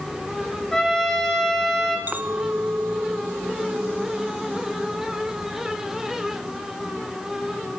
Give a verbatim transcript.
(no speech)